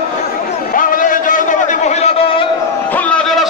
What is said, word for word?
বাংলাদেশ জাতীয়তাবাদী মহিলা দল খুলনা জেলা